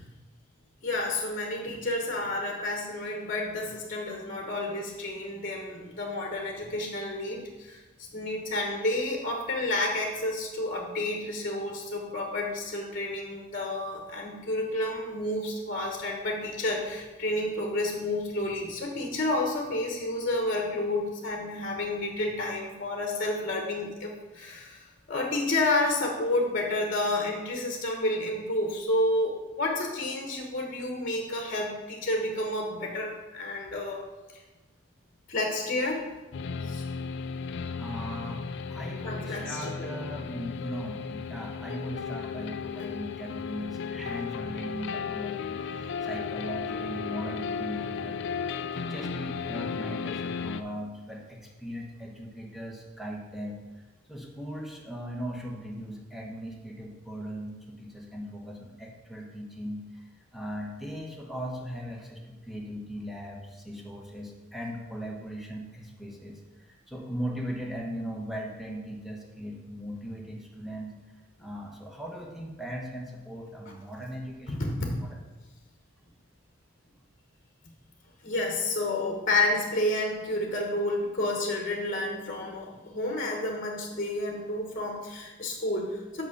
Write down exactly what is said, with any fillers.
Yeah, so many teachers are uh, passionate, but the system does not always train them the modern educational need, needs, and they often lack access to update resource. So proper digital training, the and curriculum moves fast, and but teacher training progress moves slowly. So teacher also face user workloads and having little time for a self learning. If a teacher are support better, the entry system will improve. So what's a change would you make a help teacher become a better and uh, flexible Uh, I and would start, flexible? uh, mm, you know, uh, I would start by providing academics, hands-on training, technology, psychological modeling, mentor. Teachers need uh, mentorship programs where experienced educators guide them. So schools, uh, you know, should reduce administrative burden so teachers can focus on actual teaching. Uh, they should also have access to creativity labs, resources, and collaboration spaces. So motivated and you know well-trained teachers create motivated students. Uh, so how do you think parents can support a modern education model? Yes, so parents play a critical role because children learn from home as much they do from school. So